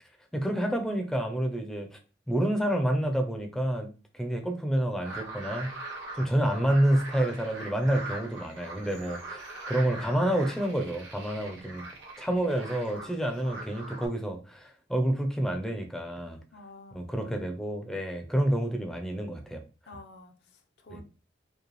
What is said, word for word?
네, 그렇게 하다 보니까 아무래도 이제 모르는 사람을 만나다 보니까 굉장히 골프 매너가 안 좋거나 좀 전혀 안 맞는 스타일의 사람들을 만날 경우도 많아요. 근데 뭐 그런 걸 감안하고 치는 거죠. 감안하고 좀 참으면서 치지 않으면 괜히 또 거기서 얼굴 붉히면 안 되니까 어, 어, 그렇게 되고 예, 그런 경우들이 많이 있는 것 같아요. 아, 저 네.